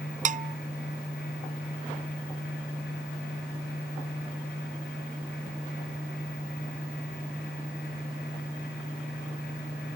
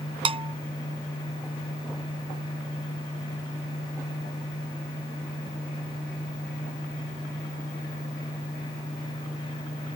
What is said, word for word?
(no speech)